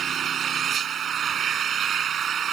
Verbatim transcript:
(no speech)